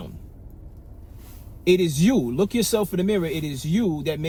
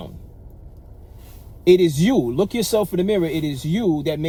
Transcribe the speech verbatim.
It is you. Look yourself in the mirror. It is you that makes